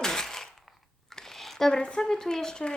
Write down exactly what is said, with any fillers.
Dobra, sobie tu jeszcze